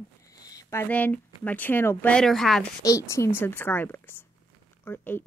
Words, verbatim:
By then, my channel better have eighteen subscribers. Or eighteen.